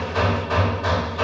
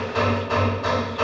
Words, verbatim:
(no speech)